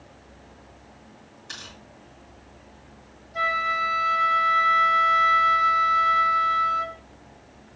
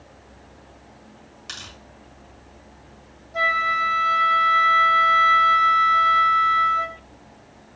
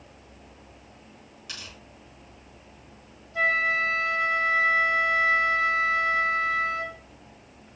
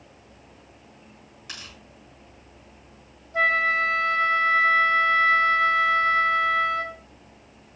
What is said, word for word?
(no speech)